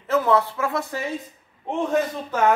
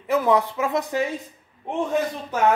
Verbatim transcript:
eu mostro para vocês o resultado